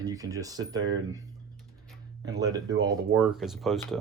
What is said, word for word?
and you can just sit there and, and let it do all the work as opposed to